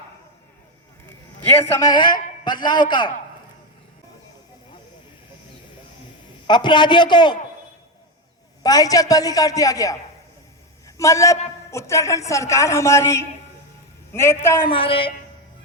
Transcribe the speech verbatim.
ये समय है बदलाव का। अपराधियों को बाइज्जत बलि कर दिया गया। मतलब उत्तराखंड सरकार हमारी, नेता हमारे